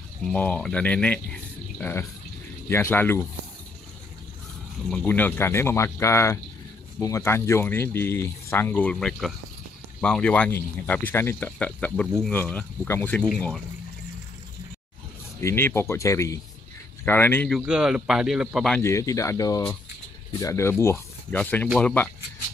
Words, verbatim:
mak dan nenek uh, yang selalu menggunakan, eh, memakai bunga tanjung ni di sanggul mereka. Bau dia wangi, tapi sekarang ni tak tak tak berbunga, bukan musim bunga. Ini pokok ceri. Sekarang ni juga lepas dia lepas banjir tidak ada tidak ada buah. Biasanya buah lebat.